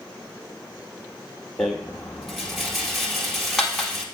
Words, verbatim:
Okay.